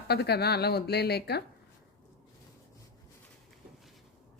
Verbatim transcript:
తప్పదు కదా అలా వదిలేలేక.